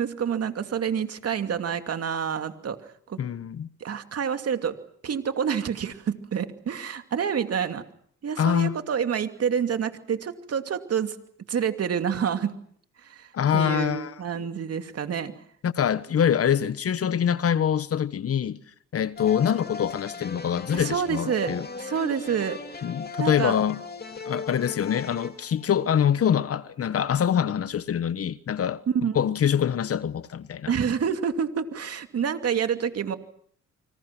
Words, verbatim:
息子もなんかそれに近いんじゃないかなと、こう、うん。あ会話してるとピンとこない時があって、あれみたいな。いや、そういうこあとを今言ってるんじゃなくて、ちょっと、ちょっとず、ずれてるなっていうあ、ああ、感じですかね。なんか、いわゆるあれですね、抽象的な会話をしたときに、えっと、何のことを話しているのかがずれてしそうです。まうっていう。そうです。うん、なんか、例えば、あ、あれですよね、あの、き、今日、あの、今日の、あ、なんか朝ごはんの話をしてるのに、なんか、うん。向こう給食の話だと思ってたみたいな。なんかやるときも